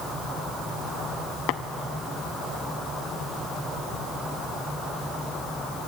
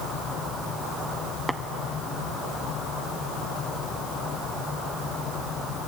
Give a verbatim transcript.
(no speech)